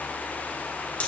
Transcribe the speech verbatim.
(no speech)